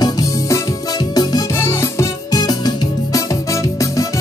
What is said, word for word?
(no speech)